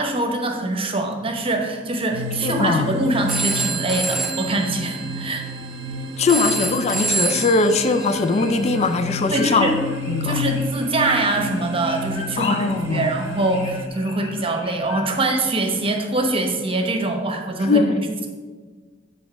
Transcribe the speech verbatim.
的时候真的很爽，但是就是去滑雪的路上其实挺累的，我感觉。去滑雪的路上，你指的是去滑雪的目的地吗？还是说去上？就是自驾呀什么的，就是去滑雪，然后就是会比较累，然后穿雪鞋、脱雪鞋这种，哇，我就会。